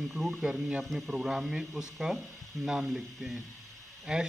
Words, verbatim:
Include करनी है अपने प्रोग्राम में, उसका नाम लिखते हैं।